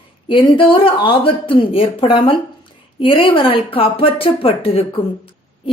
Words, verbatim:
எந்த ஒரு ஆபத்தும் ஏற்படாமல் இறைவனால் காப்பாற்றப்பட்டிருக்கும்.